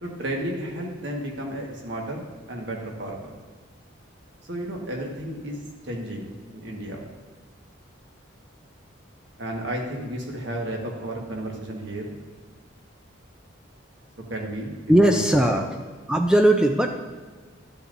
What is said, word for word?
So training help them become a smarter and better farmer. So you know everything is changing in India, and I think we should have wrap up our conversation here. So can we? Yes, uh, absolutely. But